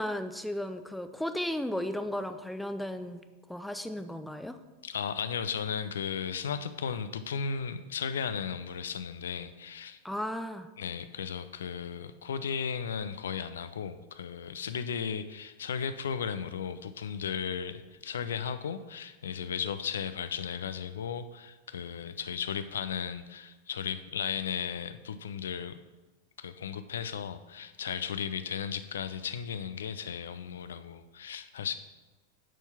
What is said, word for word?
지금 그 코딩 뭐 이런 거랑 관련된 거 하시는 건가요? 아, 아니요. 저는 그 스마트폰 부품 설계하는 업무를 했었는데, 아, 네. 그래서 그 코딩은 거의 안 하고, 그 쓰리디 설계 프로그램으로 부품들 설계하고, 이제 외주업체에 발주해가지고, 그 저희 조립하는 조립 라인의 부품들 그 공급해서 잘 조립이 되는지까지 챙기는 게 제 업무라고 할 수,